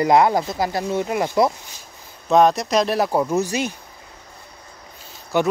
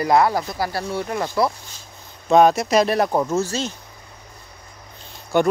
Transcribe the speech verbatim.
Lá làm thức ăn chăn nuôi rất là tốt. Và tiếp theo đây là cỏ Ruji.